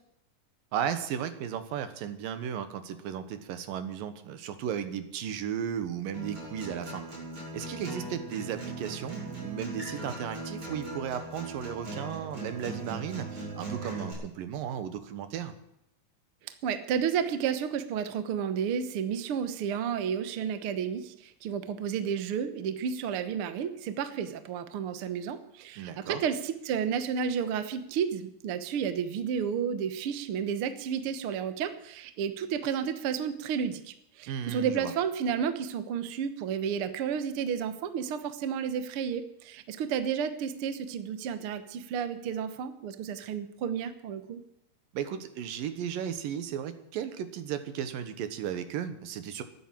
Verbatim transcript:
Ouais, c'est vrai que mes enfants, ils retiennent bien mieux hein, quand c'est présenté de façon amusante, euh, surtout avec des petits jeux ou même des quiz à la fin. Est-ce qu'il existe peut-être des applications ou même des sites interactifs où ils pourraient apprendre sur les requins, même la vie marine, un peu comme un complément hein, au documentaire? Ouais, tu as deux applications que je pourrais te recommander, c'est Mission Océan et Ocean Academy, qui vont proposer des jeux et des quiz sur la vie marine. C'est parfait ça pour apprendre en s'amusant. Après, tu as D'accord. le site euh, National Geographic Kids. Là-dessus, il y a des vidéos, des fiches, même des activités sur les requins. Et tout est présenté de façon très ludique. Ce sont des Mhm, je vois. plateformes finalement qui sont conçues pour éveiller la curiosité des enfants, mais sans forcément les effrayer. Est-ce que tu as déjà testé ce type d'outil interactif-là avec tes enfants? Ou est-ce que ça serait une première pour le coup? Bah écoute, j'ai déjà essayé, c'est vrai, quelques petites applications éducatives avec eux. C'était surtout